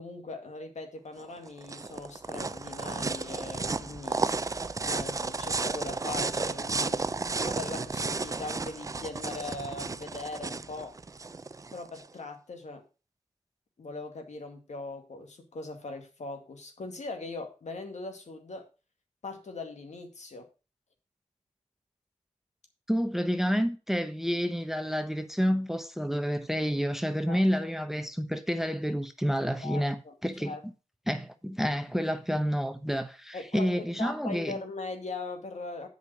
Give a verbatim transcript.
Comunque, ripeto, i panorami sono straordinari, eh, quindi eh, c'è poco da fare, c'è la possibilità anche di, di andare a vedere un po', però per tratte, cioè, volevo capire un po' su cosa fare il focus. Considera che io, venendo da sud, parto dall'inizio. Tu praticamente vieni dalla direzione opposta da dove verrei io, cioè per me la Ecco, prima Pessum, per te sarebbe l'ultima alla fine, ecco, perché certo. è, è quella più a nord. E qual è E la diciamo tappa che intermedia per